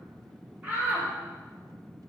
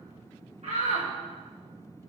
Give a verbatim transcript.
(no speech)